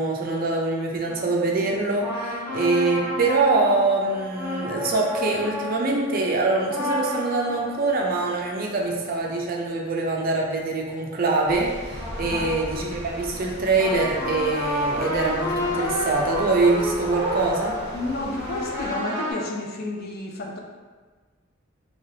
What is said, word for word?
sono andata con il mio fidanzato a vederlo, e però mh, so che ultimamente, allora non so se lo stanno dando ancora, ma una mia amica mi stava dicendo che voleva andare a vedere Conclave e dice che aveva visto il trailer e- ed era molto interessata. Tu avevi visto qualcosa? No, di questi non a te piacciono i film di fantascienza?